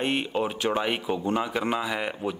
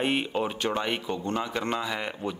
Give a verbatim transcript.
और चौड़ाई को गुना करना है, वो